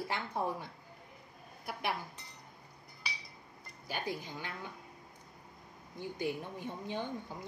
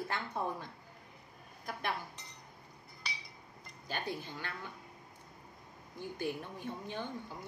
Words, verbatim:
tám phôi mà cấp đông, trả tiền hàng năm á, nhiêu tiền đâu mình không nhớ, không